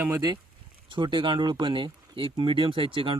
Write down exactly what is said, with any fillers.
त्यामध्ये छोटे गांडूळ पण आहे, एक मीडियम साईजचे गांडूळ